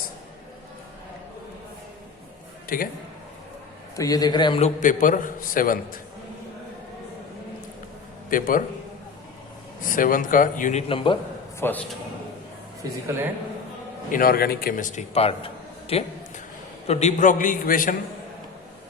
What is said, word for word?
ठीक है, तो ये देख रहे हैं हम लोग पेपर सेवंथ, पेपर सेवंथ का unit number first, physical and inorganic chemistry part. ठीक है, तो डी ब्रॉगली इक्वेशन